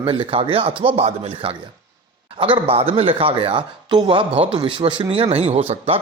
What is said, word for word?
में लिखा गया अथवा बाद में लिखा गया। अगर बाद में लिखा गया तो वह बहुत विश्वसनीय नहीं हो सकता,